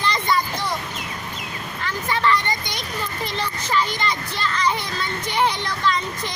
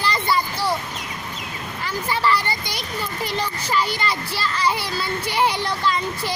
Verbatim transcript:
जातो. आमचा भारत एक मोठे लोकशाही राज्य आहे, म्हणजे हे लोकांचे